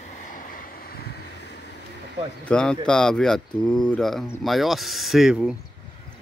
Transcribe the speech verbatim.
Rapaz, tanta viatura, maior acervo